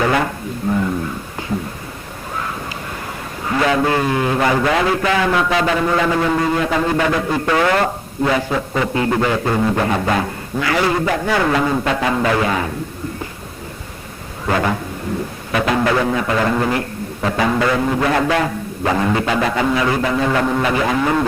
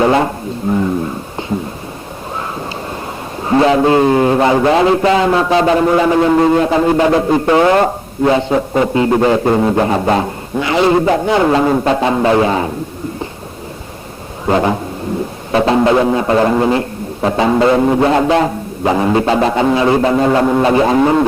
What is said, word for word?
hmm. Jadi wazalika maka bermula menyembunyikan ibadat itu ya kopi bidayatil mujahadah ngalih benar lamun tatambayan siapa? Tatambayan apa orang gini? Tatambayan mujahadah jangan dipadakan ngalih benar lamun lagi amun